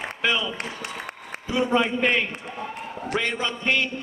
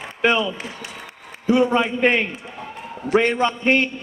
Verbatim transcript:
Film. Do the right thing. Ray Raheem.